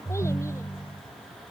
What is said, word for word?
Hola,